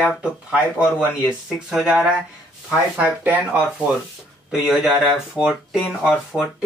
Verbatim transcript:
आप तो फाइव और वन ये सिक्स हो जा रहा है, फाइव फाइव टेन और फोर तो ये हो जा रहा है फोर्टीन और फोर्टीन